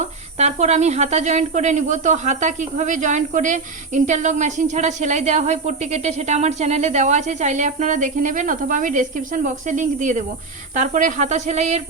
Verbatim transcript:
তারপর আমি হাতা জয়েন্ট করে নিব। তো হাতা কীভাবে জয়েন্ট করে ইন্টারলক মেশিন ছাড়া সেলাই দেওয়া হয় পট্টি কেটে, সেটা আমার চ্যানেলে দেওয়া আছে, চাইলে আপনারা দেখে নেবেন, অথবা আমি ডেসক্রিপশন বক্সে লিঙ্ক দিয়ে দেবো। তারপরে হাতা সেলাইয়ের